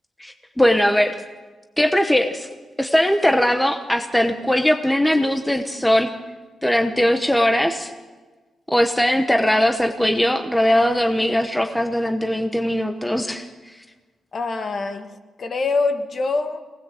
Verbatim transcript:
Bueno, a ver, ¿qué prefieres? ¿Estar enterrado hasta el cuello a plena luz del sol durante ocho horas? ¿O estar enterrado hasta el cuello rodeado de hormigas rojas durante veinte minutos? Ay, creo yo.